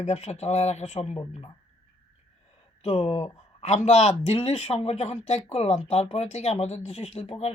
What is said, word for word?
ব্যবসা চালায় রাখা সম্ভব না। তো আমরা দিল্লির সঙ্গ যখন ত্যাগ করলাম, তারপরে থেকে আমাদের দেশে শিল্প